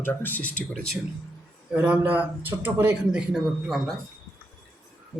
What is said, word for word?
জগৎ সৃষ্টি করেছেন। এবারে আমরা ছোট্ট করে এখানে দেখে নেব একটু আমরা